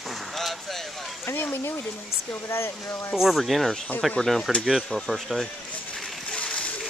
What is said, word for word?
I mean, we knew we didn't have skill, but I didn't realize. But we're beginners. I think we're doing pretty good for our first day.